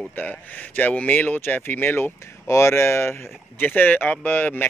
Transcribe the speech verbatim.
होता है, चाहे वो मेल हो चाहे फीमेल हो। और जैसे अब